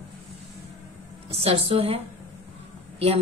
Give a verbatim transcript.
सरसों है,